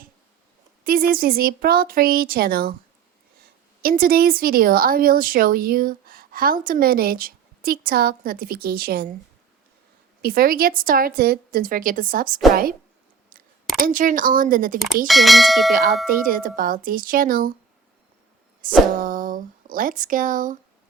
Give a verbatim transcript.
This is Vizi Pro three channel. In today's video, I will show you how to manage TikTok notification. Before we get started, don't forget to subscribe and turn on the notification to keep you updated about this channel. So, let's go.